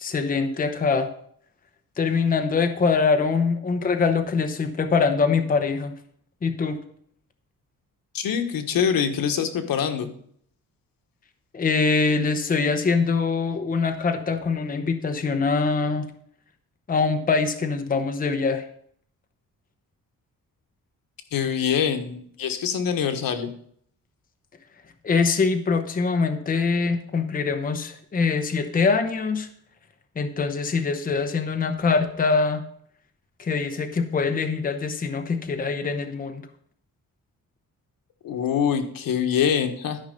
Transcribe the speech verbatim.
Excelente acá, terminando de cuadrar un, un regalo que le estoy preparando a mi pareja. ¿Y tú? Sí, qué chévere. ¿Y qué le estás preparando? Eh, le estoy haciendo una carta con una invitación a, a un país que nos vamos de viaje. Qué bien. ¿Y es que están de aniversario? Eh, sí, próximamente cumpliremos eh, siete años, entonces sí le estoy haciendo una carta que dice que puede elegir al destino que quiera ir en el mundo. Uy, qué bien. Ja.